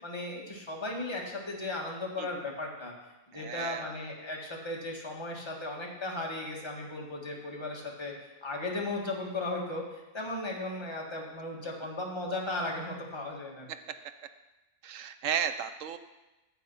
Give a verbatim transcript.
মানে যে সবাই মিলে একসাথে যে আনন্দ জি। করার ব্যাপারটা, যেটা হ্যাঁ। মানে একসাথে যে সময়ের সাথে অনেকটা হারিয়ে গেছে আমি বলব যে পরিবারের সাথে আগে যেমন উদযাপন করা হইতো, তেমন এখন আ তেম মানে উদযাপন বা মজাটা আর আগের মত পাওয়া যায় না আরকি। হ্যাঁ, তা তো